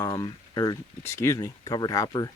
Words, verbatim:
um, or excuse me, covered hopper.